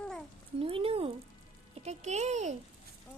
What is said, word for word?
নুইনু, এটা কে?